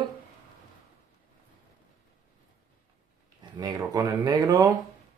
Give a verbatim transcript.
El negro con el negro.